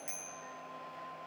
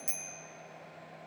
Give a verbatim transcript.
(no speech)